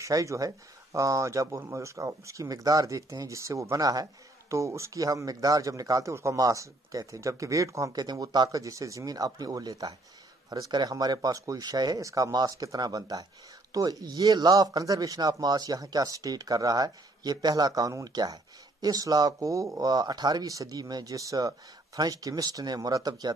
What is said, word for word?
क्षय जो है जब उसका उसकी मिकदार देखते हैं जिससे वो बना है, तो उसकी हम मिकदार जब निकालते हैं उसको मास कहते हैं, जबकि वेट को हम कहते हैं वो ताकत जिससे ज़मीन अपनी ओर लेता है। फर्ज करें हमारे पास कोई शय है, इसका मास कितना बनता है, तो ये law of conservation of mass यहाँ क्या स्टेट कर रहा है, ये पहला कानून क्या है। इस लॉ को अठारहवीं सदी में जिस फ्रेंच केमिस्ट ने मुरतब किया